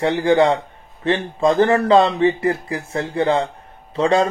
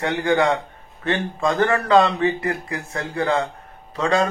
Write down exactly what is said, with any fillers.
செல்கிறார். பின் பதினொன்றாம் வீட்டிற்கு செல்கிறார். தொடர்ந்து